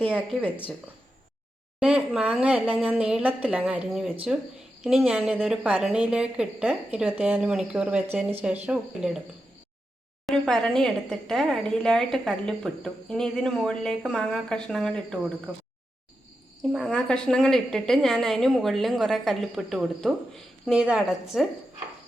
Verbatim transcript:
വൃത്തിയാക്കി വെച്ചു. പിന്നെ മാങ്ങ എല്ലാം ഞാൻ നീളത്തിലങ്ങ് അരിഞ്ഞു വെച്ചു. ഇനി ഞാനിതൊരു ഭരണിയിലേക്ക് ഇട്ട് ഇരുപത്തിനാല് മണിക്കൂർ വെച്ചതിന് ശേഷം ഉപ്പിലിടും. ഒരു ഭരണി എടുത്തിട്ട് അടിയിലായിട്ട് കല്ലുപ്പിട്ടു. ഇനി ഇതിന് മുകളിലേക്ക് മാങ്ങാ കഷ്ണങ്ങൾ ഇട്ട് കൊടുക്കും. ഈ മാങ്ങാ കഷ്ണങ്ങൾ ഇട്ടിട്ട് ഞാൻ അതിന് മുകളിലും കുറേ കല്ലുപ്പിട്ട് കൊടുത്തു. ഇനി ഇത് അടച്ച്